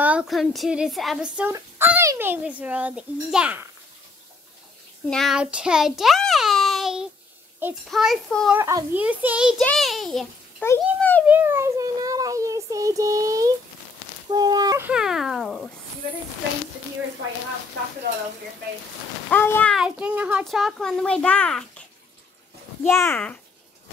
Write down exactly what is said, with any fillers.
Welcome to this episode. I'm Mavis World. Yeah. Now today it's part four of U C D. But you might realize we're not at U C D. We're at our house. You better explain to the viewers why you have chocolate all over your face. Oh yeah, I was drinking hot chocolate on the way back. Yeah.